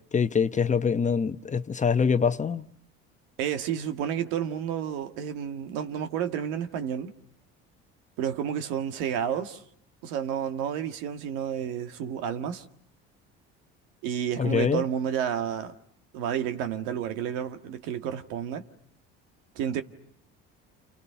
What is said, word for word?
¿Qué, qué, qué es lo, pe- no, eh, ¿sabes lo que pasa? Eh, sí, se supone que todo el mundo, eh, no, no me acuerdo el término en español, pero es como que son cegados, o sea, no, no de visión, sino de sus almas. Y es como que todo el Ok. mundo ya va directamente al lugar que le, cor- que le corresponde. Quien te